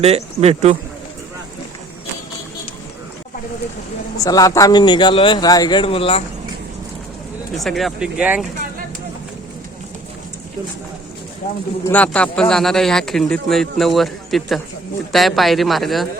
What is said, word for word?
भेटू. चला आता आम्ही निघालोय रायगड मुला. ही सगळी आपली गँग ना. आता आपण जाणार आहे ह्या खिंडीतनं इथनं वर. तिथं तिथं आहे पायरी मार्ग.